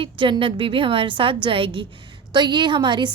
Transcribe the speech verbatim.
जन्नत बीबी हमारे साथ जाएगी। तो ये हमारी